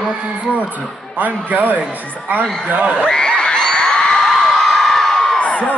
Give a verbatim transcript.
Looking forward to it. I'm going. She said, I'm going.